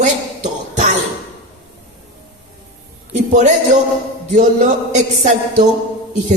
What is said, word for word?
fue total. Y por ello Dios lo exaltó y